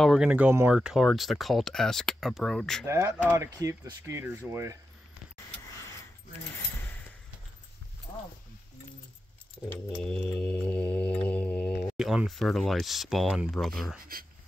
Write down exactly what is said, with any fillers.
We're going to go more towards the cult-esque approach. That ought to keep the skeeters away. Oh, the unfertilized spawn, brother.